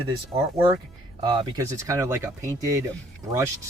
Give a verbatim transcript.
this artwork uh, because it's kind of like a painted, brushed